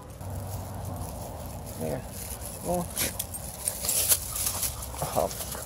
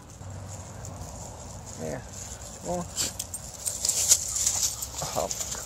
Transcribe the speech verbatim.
Yeah. Come on. Hop.